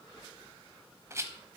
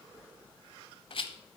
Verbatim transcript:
(no speech)